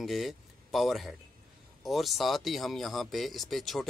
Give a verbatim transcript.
power head और साथ ही हम यहाँ पे इस पे छोटे